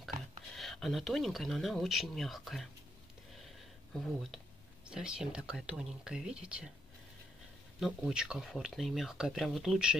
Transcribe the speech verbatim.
тоненькая. Она тоненькая, но она очень мягкая. Вот. Совсем такая тоненькая, видите? Но очень комфортная и мягкая. Прям вот лучше